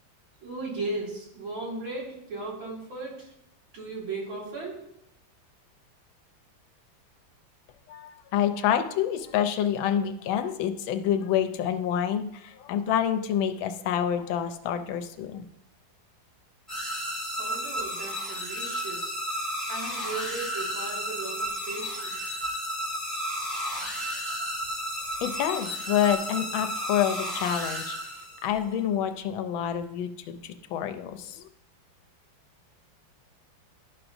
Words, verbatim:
Oh, yes, warm bread, pure comfort. Do you bake often? I try to, especially on weekends. It's a good way to unwind. I'm planning to make a sourdough starter soon. Sourdough, that's delicious. I have heard it requires a lot of patience. It does, but I'm up for the challenge. I've been watching a lot of YouTube tutorials.